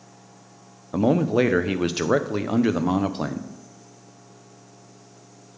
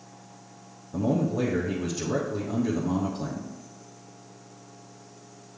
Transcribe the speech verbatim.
A moment later he was directly under the monoplane.